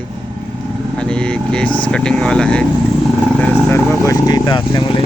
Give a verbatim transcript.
आणि केस कटिंगवाला आहे. तर सर्व गोष्टी इथं असल्यामुळे